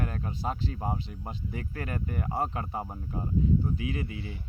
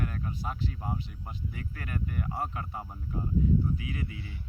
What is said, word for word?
रहकर साक्षी भाव से बस देखते रहते हैं अकर्ता बनकर, तो धीरे धीरे